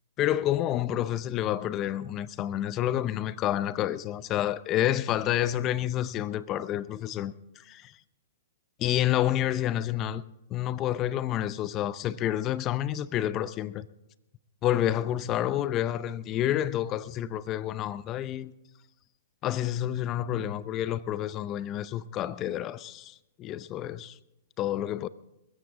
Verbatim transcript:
Pero ¿cómo a un profe se le va a perder un examen? Eso es lo que a mí no me cabe en la cabeza. O sea, es falta de desorganización de parte del profesor. Y en la Universidad Nacional no puedes reclamar eso. O sea, se pierde tu examen y se pierde para siempre. Volvés a cursar o volvés a rendir, en todo caso si el profe es buena onda y así se solucionan los problemas porque los profes son dueños de sus cátedras y eso es todo lo que puedo.